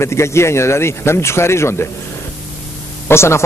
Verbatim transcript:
με την κακή έννοια, δηλαδή να μην τους χαρίζονται.